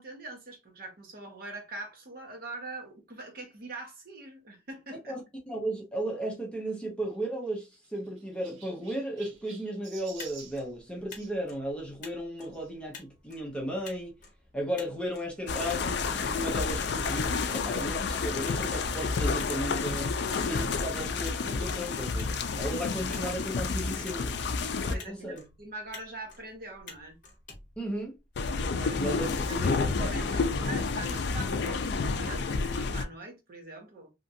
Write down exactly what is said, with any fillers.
tendências, porque já começou a roer a cápsula, agora o que, o que é que virá a seguir? Elas, ela, esta tendência para roer, elas sempre tiveram, para roer as coisinhas na gaiola delas, sempre tiveram, elas roeram uma rodinha aqui que tinham também, agora roeram esta entrada, uma delas ela vai continuar a tentar fugir. Não sei. E agora já aprendeu, não é? Uhum. À noite, por exemplo.